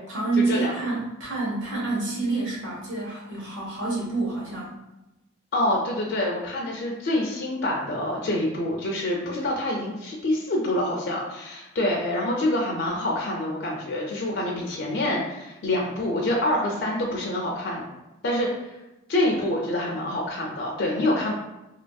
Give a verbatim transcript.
唐人街探探探案系列是吧？我记得好有好好几部，好像。哦，对对对，我看的是最新版的这一部，就是不知道它已经是第四部了，好像。对，然后这个还蛮好看的，我感觉，就是我感觉比前面两部，我觉得二和三都不是很好看，但是这一部我觉得还蛮好看的。对，你有看吗？